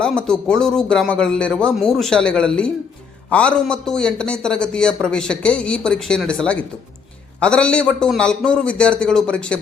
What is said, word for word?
ಮತ್ತು ಕೋಳೂರು ಗ್ರಾಮಗಳಲ್ಲಿರುವ ಮೂರು ಶಾಲೆಗಳಲ್ಲಿ ಆರು ಮತ್ತು ಎಂಟನೇ ತರಗತಿಯ ಪ್ರವೇಶಕ್ಕೆ ಈ ಪರೀಕ್ಷೆ ನಡೆಸಲಾಗಿತ್ತು. ಅದರಲ್ಲಿ ಒಟ್ಟು ನಾಲ್ಕುನೂರು ವಿದ್ಯಾರ್ಥಿಗಳು ಪರೀಕ್ಷೆ